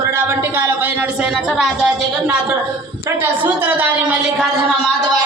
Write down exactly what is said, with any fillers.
వంటి కాలపై నడిసేనట రాజాజగన్నాథుడు సూత్రధారి మల్లికార్జున మాధవ